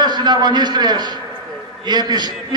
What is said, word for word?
Συναγωνίστριες, οι επιστήμες